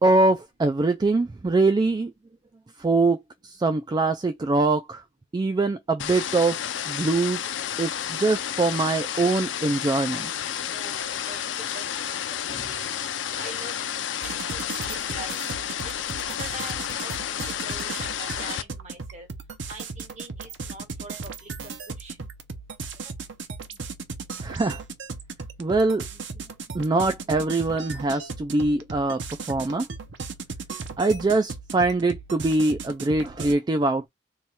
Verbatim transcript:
Of everything, really. Folk, some classic rock, even a bit of blues. It's just for my own enjoyment. Yeah, that's such a beautiful balance. I love acoustic classic music, but I am not musically inclined myself. My singing is not for public consumption. Well, not everyone has to be a performer. I just find it to be a great creative outlet.